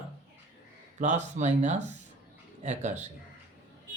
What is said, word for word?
Plus minus একাশি।